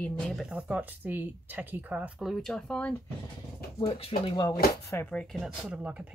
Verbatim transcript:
in there, but I've got the tacky craft glue, which I find works really well with fabric, and it's sort of like a